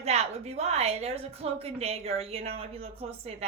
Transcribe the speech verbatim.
That would be why. There's a cloak and dagger, you know, if you look closely at that.